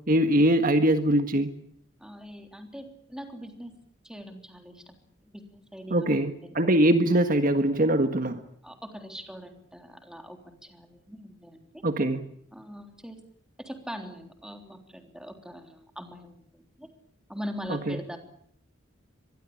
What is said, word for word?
ఏ ఏ ideas గురించి? ఆ! ఏ అంటే నాకు బిజినెస్ చేయడం చాలా ఇష్టం. Business idea okay. ఉండే అంటే నాకు. ఏ బిజినెస్ ఐడియా గురించి అని అడుగుతున్నా? ఆహ్, ఒక రెస్టారెంట్ అలా ఓపెన్ చేయాలి అని ఉండే అండి. ఓకే. ఆహ్, చేస్ చెప్పాను నేను. ఆహ్, మా ఫ్రెండ్ ఒక అమ్మాయి ఉంటుంది. మనం అలా ఓకే. పెడదాం.